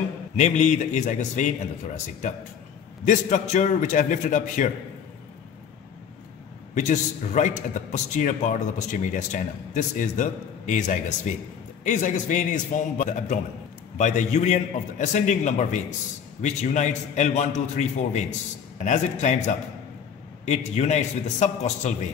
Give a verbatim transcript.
namely the azygous vein and the thoracic duct. This structure which I have lifted up here, which is right at the posterior part of the posterior mediastinum, this is the azygous vein. The azygous vein is formed by the abdomen, by the union of the ascending lumbar veins, which unites L one, two, three, four veins. And as it climbs up, it unites with the subcostal vein.